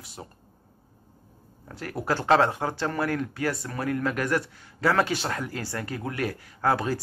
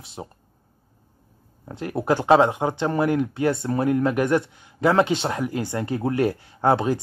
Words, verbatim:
في السوق فهمتي. وكتلقى بعض الاخرى حتى موالين البياس موالين المكازات كاع ما كيشرح للانسان كيقول ليه ها بغيت